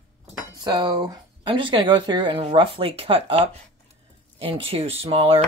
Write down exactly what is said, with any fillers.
So I'm just going to go through and roughly cut up into smaller